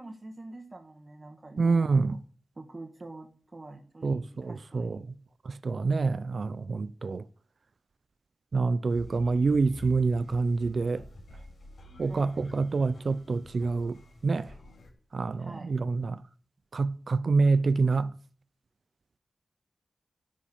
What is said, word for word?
も新鮮でしたもんね、なんかいうろいろん。特徴とは取り、そうそう確かに。そう。この人はね、あの、本当、なんというか、まあ、唯一無二な感じで、他、ね、他とはちょっと違うね、あの、いはい。ろんなか革命的な